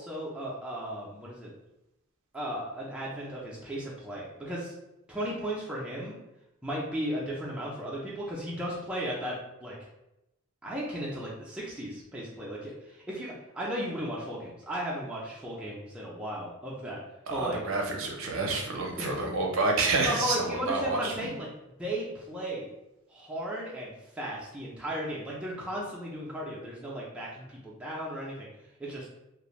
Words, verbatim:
So, uh, uh, what is it? Uh, an advent of his pace of play because twenty points for him might be a different amount for other people because he does play at that like I akin it to like the sixties pace of play. Like if you, I know you wouldn't watch full games. I haven't watched full games in a while of that. Oh, like, the graphics are trash for them for the whole broadcast. No, but like, you understand what I'm saying? Like they play hard and fast the entire game. Like they're constantly doing cardio. There's no like backing people down or anything. It's just